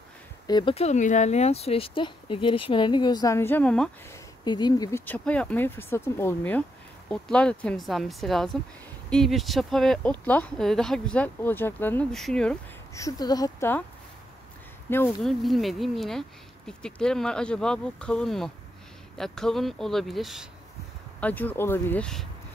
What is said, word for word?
E, bakalım ilerleyen süreçte e, gelişmelerini gözlemleyeceğim ama dediğim gibi çapa yapmaya fırsatım olmuyor. Otlar da temizlenmesi lazım. İyi bir çapa ve otla e, daha güzel olacaklarını düşünüyorum. Şurada da hatta ne olduğunu bilmediğim yine diktiklerim var. Acaba bu kavun mu? Ya kavun olabilir. Acur olabilir.